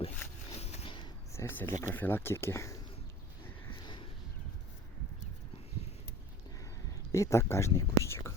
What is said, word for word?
Сесія для профілактики. І так кожний кущик.